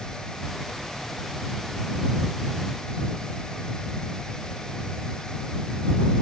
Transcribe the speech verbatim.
(no speech)